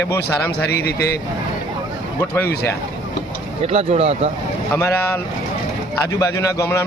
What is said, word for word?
બહુ સારામાં સારી રીતે ગોઠવાયું છે. આ કેટલા જોડા હતા? અમારા આજુબાજુના ગામડા